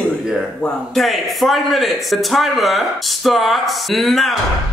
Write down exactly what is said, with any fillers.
Yeah. Wow. Okay, five minutes. The timer starts now.